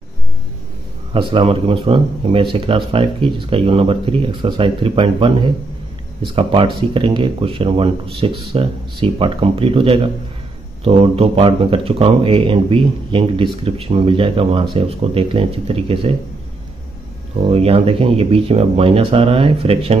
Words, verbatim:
अस्सलाम वालेकुम student, image से क्लास फाइव की जिसका unit number three exercise three point one है। इसका पार्ट सी करेंगे। Question one two six C part complete हो जाएगा। तो दो पार्ट में कर चुका हूँ, A and B, link description में मिल जाएगा, वहाँ से उसको देख लें अच्छी तरीके से। तो यहाँ देखें ये बीच में अब माइनस आ रहा है, फ्रैक्शन